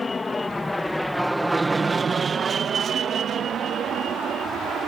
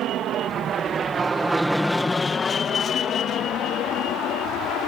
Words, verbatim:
(no speech)